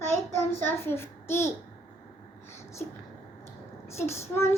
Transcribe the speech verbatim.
five times are fifty. Six, six months